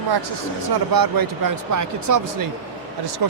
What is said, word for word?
Max, it's not a bad way to bounce back. It's obviously a discussion